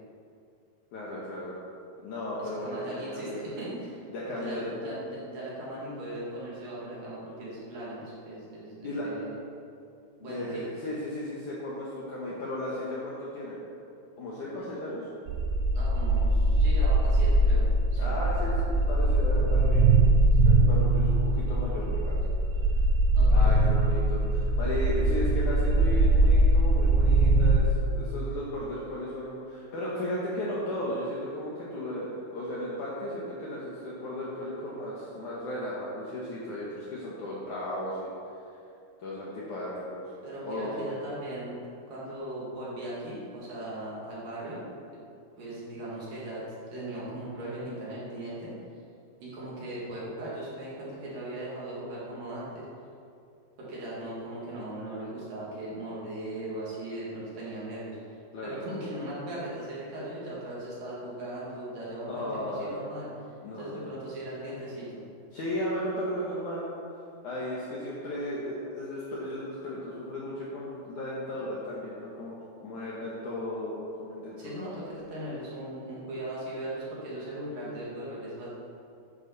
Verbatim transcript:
Claro, claro. No, Es pero como por alguien se... ejemplo, ya Ya, cambia. ya, ya, ya la cama ni puede ponerse bajo la cama porque es plana, es, es, es, ¿Y es la? de... Bueno, Eh, ¿qué? sí, sí, sí, sí, sé cuál es su cama, ahí, pero la silla ¿cuánto tiene? ¿Como seis o siete años? No, como... Sí, ya va casi siete, creo. Sí. Ah, sí, sí, me parece también. Es que, bueno, yo soy un poquito mayor, mi gato. Ok. Ay, qué bonito. María, sí, es que las hacen muy, muy, como muy bonitas. Estos los bordes cuáles son. Pero fíjate que no todo. Yo siento como que tú, eh, o sea, en el parque siento que las este border collie como más, más relajado, más juiciosito. Hay otros que son todos bravos y todos antipáticos. Pero mira que yo O, también, cuando volví aquí, o sea, al barrio, pues digamos que ella tenía como un problemita en el diente y como que dejó de jugar. Yo sí me di cuenta que ella había dejado de jugar como antes, porque ya no, como que no, no le gustaba que morder o así, de pronto tenía nervios. Pero claro. como que en una carrera se le cayó y ya otra vez estaba jugando, ya lleva un ratico así Ah, normal. Entonces de no. pronto sí era el dientecito. Sí, a mí me parece normal. Ay, es que siempre, esos, per- esos perritos sufren mucho con la dentadura también, ¿no? Como muerden todo, comen de Sí, no, todo. toca tenerles un, un cuidado así, verlos, porque ellos se burlan de, de,